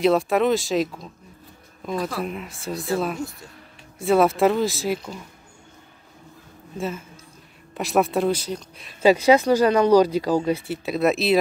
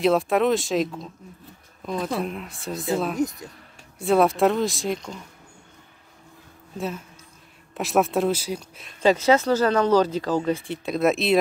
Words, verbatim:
Взяла вторую шейку. Вот она, все взяла. Взяла вторую шейку. Да. Пошла вторую шейку. Так, сейчас нужно нам лордика угостить тогда. И